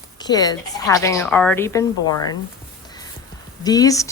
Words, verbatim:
kids having already been born. These